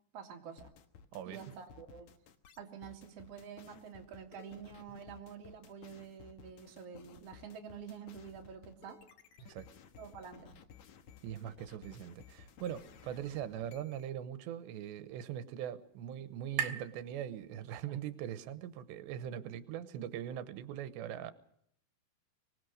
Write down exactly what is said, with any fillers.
pasan cosas. Obvio. Y ya está. Al final, si se puede mantener con el cariño, el amor y el apoyo de, de eso, de la gente que no eliges en tu vida, pero que está, exacto, todo para adelante. Y es más que suficiente. Bueno, Patricia, la verdad me alegro mucho. Eh, es una historia muy, muy entretenida y es realmente interesante porque es de una película. Siento que vi una película y que ahora